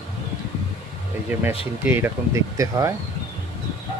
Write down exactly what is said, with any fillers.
এই যে মেশিনটি এরকম দেখতে হয়।